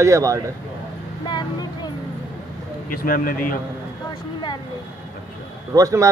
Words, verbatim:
ये अवार्ड है मैम ने ट्रेनिंग दी। किस मैम ने दी? रोशनी मैम ने। रोशनी मैम